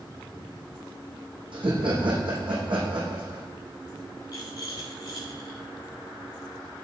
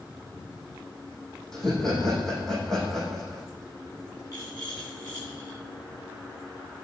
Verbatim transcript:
(no speech)